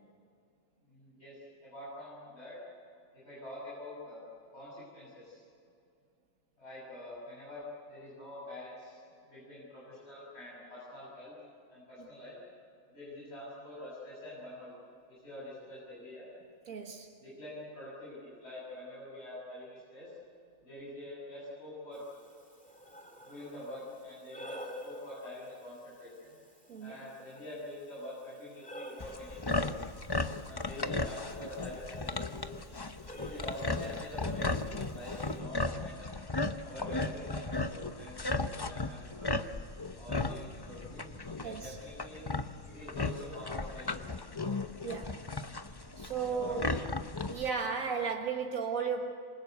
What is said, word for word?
Mm, yes, apart from that, if I talk about uh, consequences, like uh, whenever there is no balance between professional and personal health and personal life, there is a chance for uh, stress and burnout, which we have discussed earlier. Yes. Decline in productivity, like uh, whenever we are having stress, there is a less scope for doing the work and there is a less scope for having the concentration. And when we are doing the work continuously without any break, and there is a chance for having the health issues. It is also a damage of health, like we know, and uh, our value in terms of nutrition, vitamins, uh, all these sort of things. Then Yes. definitely it is going to harm our health. Yeah. So, yeah, I'll agree with all your